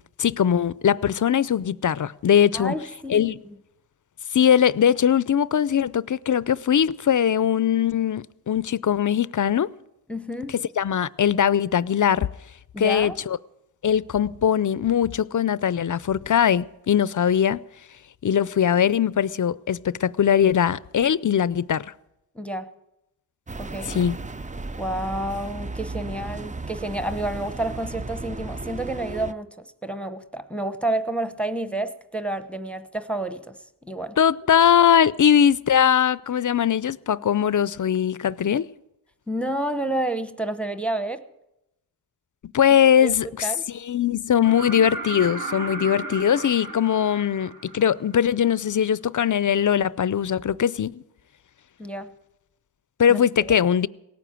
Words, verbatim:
Sí, como la persona y su guitarra. De hecho, Ay, sí. el, sí, el- de hecho, el último concierto que creo que fui fue de un, un chico mexicano que Ujú. se llama el David Aguilar, que de ¿Ya? hecho él compone mucho con Natalia Lafourcade y no sabía, y lo fui a ver y me pareció espectacular y era él y la guitarra. Ya. Ok. Sí. Wow, qué genial, qué genial. A mí igual me gustan los conciertos íntimos. Siento que no he ido a muchos, pero me gusta. Me gusta ver como los Tiny Desk de, los, ar- de mis artistas favoritos. Igual. Total. ¿Y viste a, cómo se llaman ellos? Paco Moroso y Catriel. No, no lo he visto, los debería ver. ¿Qué Pues qué tal? sí, son muy divertidos, son muy divertidos y como, mm, y creo, pero yo no sé si ellos tocaron en el Lollapalooza, creo que sí. Ya. Pero No fuiste sé. qué, un día.